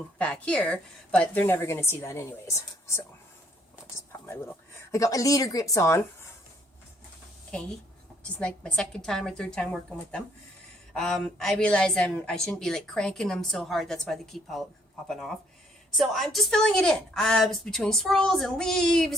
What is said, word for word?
back here, but they're never going to see that anyways. So I'll just pop my little, I got my leader grips on. Okay, just like my second time or third time working with them. Um, I realize I'm, I shouldn't be like cranking them so hard. That's why they keep pop, popping off. So I'm just filling it in. Uh, it's between swirls and leaves.